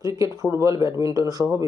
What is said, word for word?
cricket, football, badminton সহ